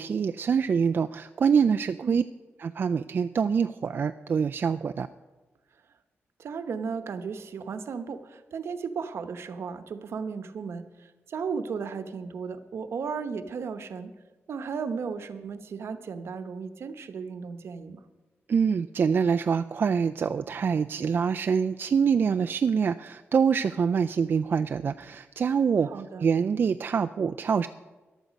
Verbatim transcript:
梯也算是运动，关键的是规律，哪怕每天动一会儿都有效果的。家人呢，感觉喜欢散步，但天气不好的时候啊，就不方便出门。家务做的还挺多的，我偶尔也跳跳绳。那还有没有什么其他简单容易坚持的运动建议吗？嗯，简单来说啊，快走、太极、拉伸、轻力量的训练都适合慢性病患者的。家务、好的，原地踏步、跳绳